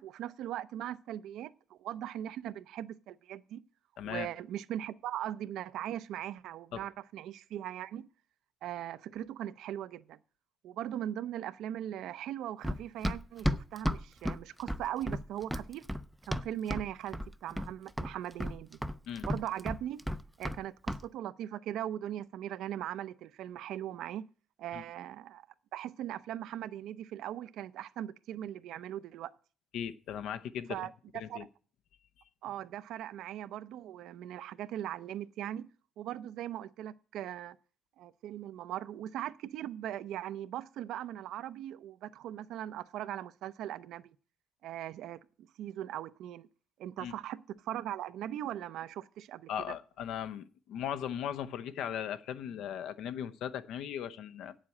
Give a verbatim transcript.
وفي نفس الوقت مع السلبيات وضح ان احنا بنحب السلبيات دي تمام ومش بنحبها، قصدي بنتعايش معاها طب وبنعرف نعيش فيها يعني. آه، فكرته كانت حلوة جدا. وبرضو من ضمن الافلام الحلوة وخفيفة يعني شفتها، مش مش قصة قوي بس هو خفيف، كان فيلم يانا يا خالتي بتاع محمد محمد هنيدي، امم برضو عجبني. آه، كانت قصته لطيفة كده، ودنيا سمير غانم عملت الفيلم حلو معاه. آه، بحس ان افلام محمد هنيدي في الاول كانت احسن بكتير من اللي بيعمله دلوقتي. اكيد انا معاكي جدا في اللي فده بتتكلم فرق فيه. اه ده فرق معايا برضو من الحاجات اللي علمت يعني. وبرضو زي ما قلت لك آه، آه، فيلم الممر. وساعات كتير ب يعني بفصل بقى من العربي وبدخل مثلا اتفرج على مسلسل اجنبي، آه، آه، سيزون او اتنين. انت امم صح بتتفرج على اجنبي ولا ما شفتش قبل كده؟ آه، انا معظم معظم فرجتي على الافلام الاجنبي ومسلسلات اجنبي، عشان